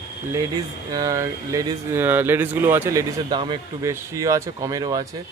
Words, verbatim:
Ladies ladies লেডিসগুলো আছে, লেডিসের দাম একটু বেশিও আছে, কমেরও আছে।